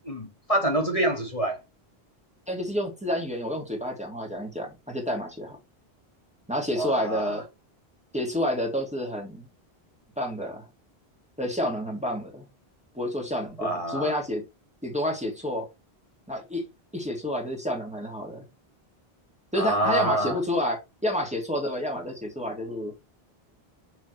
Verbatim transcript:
嗯，发展到这个样子出来。那就是用自然语言，我用嘴巴讲话讲一讲，那就代码写好，然后写出来的，写出来的都是很棒的，的效能很棒的，不会说效能不好，除非他写，顶多他写错，然后一一写出来就是效能很好的，就是他他要么写不出来，要么写错对吧？要么就写出来就是